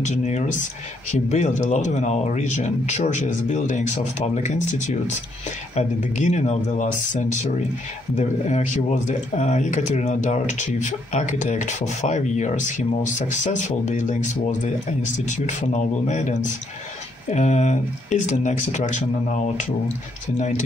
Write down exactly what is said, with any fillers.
engineers. He built a lot in our region, churches, buildings of public institutes. At the beginning of the last century, the, uh, he was the uh, Ekaterinodar chief architect for five years. His most successful buildings was the Institute for Noble Maidens. Uh, is the next attraction on our tour. The